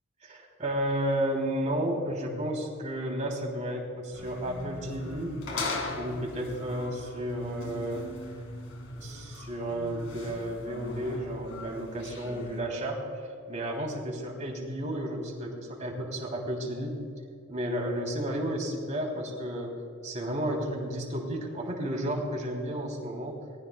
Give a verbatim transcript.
Euh, non, je pense que là, ça doit être sur Apple T V ou peut-être euh, sur, euh, sur euh, de la V O D, genre de la location ou de l'achat. Mais avant, c'était sur H B O et aujourd'hui, ça doit être sur Apple, sur Apple T V. Mais le, le scénario est super parce que c'est vraiment un truc dystopique. En fait, le genre que j'aime bien en ce moment,